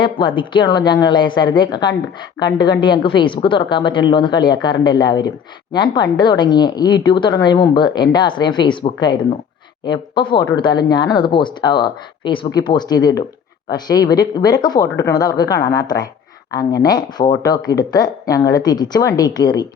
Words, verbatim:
വധിക്കുകയാണല്ലോ ഞങ്ങളെ, സരിതയെ കണ്ട് കണ്ട് കണ്ട് ഞങ്ങൾക്ക് ഫേസ്ബുക്ക് തുറക്കാൻ പറ്റണല്ലോ എന്ന് കളിയാക്കാറുണ്ട് എല്ലാവരും. ഞാൻ പണ്ട് തുടങ്ങിയ ഈ യൂട്യൂബ് തുടങ്ങുന്നതിന് മുമ്പ് എൻ്റെ ആശ്രയം ഫേസ്ബുക്കായിരുന്നു. എപ്പോൾ ഫോട്ടോ എടുത്താലും ഞാനത് പോസ്റ്റ് ഫേസ്ബുക്കിൽ പോസ്റ്റ് ചെയ്തിടും. പക്ഷേ ഇവർ ഇവരൊക്കെ ഫോട്ടോ എടുക്കണത് അവർക്ക് കാണാനത്രേ. അങ്ങനെ ഫോട്ടോ ഒക്കെ എടുത്ത് ഞങ്ങൾ തിരിച്ച് വണ്ടിയിൽ കയറി.